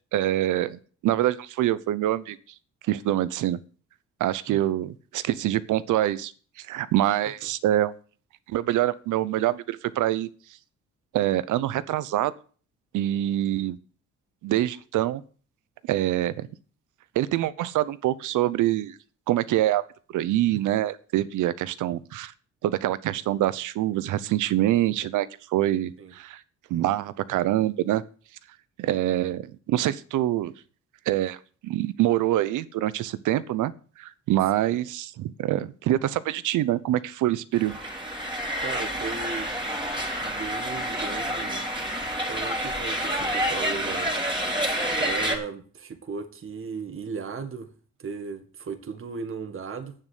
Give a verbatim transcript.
É, na verdade, não fui eu, foi meu amigo que estudou medicina. Acho que eu esqueci de pontuar isso. Mas é, meu melhor, meu melhor amigo ele foi para aí é, ano retrasado. E desde então, é, ele tem mostrado um pouco sobre como é que é a vida por aí, né? Teve a questão, toda aquela questão das chuvas recentemente, né? Que foi barra pra caramba, né? É, não sei se tu é, morou aí durante esse tempo, né? Mas é, queria até saber de ti, né? Como é que foi esse período? Cara, foi bem grande. Ficou aqui ilhado, ter, foi tudo inundado.